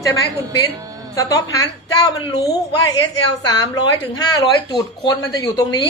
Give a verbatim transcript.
ใช่ไหมคุณปิ๊นสต็อปฮันต์เจ้ามันรู้ว่า เอส แอล สามร้อยถึงห้าร้อยจุดคนมันจะอยู่ตรงนี้